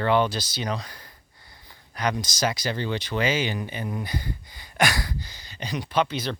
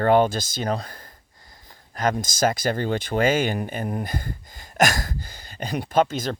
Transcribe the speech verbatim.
They're all just, you know, having sex every which way, and and and puppies are